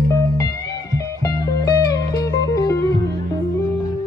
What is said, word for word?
(no speech)